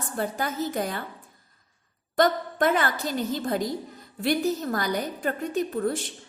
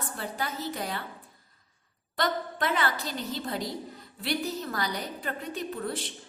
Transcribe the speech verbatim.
बढ़ता ही गया, पर आंखें नहीं भरी। विंध्य हिमालय प्रकृति पुरुष